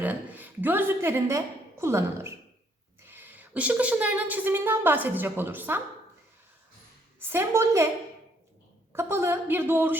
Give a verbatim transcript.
gözlüklerinde kullanılır. Işık ışınlarının çiziminden bahsedecek olursam, sembolle kapalı bir doğruş